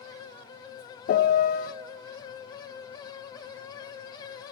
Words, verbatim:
(no speech)